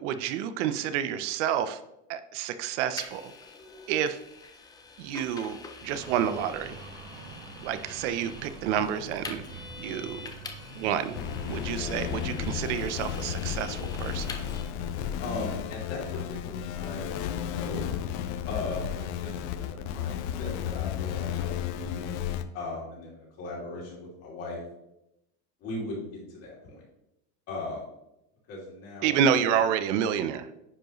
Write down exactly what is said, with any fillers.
Would you consider yourself uh, successful if you just won the lottery? Like, say you picked the numbers and you won. Would you say, would you consider yourself a successful person? Um, at that particular time, no. Uh, just because of the mindset that I was um, and then a collaboration with my wife, we wouldn't get to that point. Um, because now, Even though you're already a millionaire.